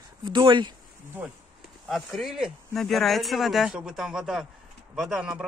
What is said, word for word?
Вдоль. Вдоль. Открыли. Набирается вода. Чтобы там вода, вода набрала.